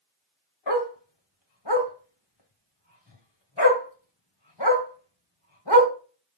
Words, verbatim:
(no speech)